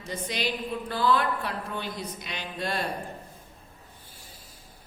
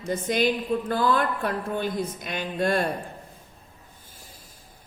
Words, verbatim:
The saint could not control his anger.